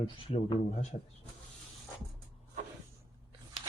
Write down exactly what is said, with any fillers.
주시려고 노력을 하셔야 되죠.